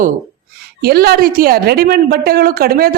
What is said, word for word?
ಎಲ್ಲ ರೀತಿಯ ರೆಡಿಮೇಡ್ ಬಟ್ಟೆಗಳು ಕಡಿಮೆ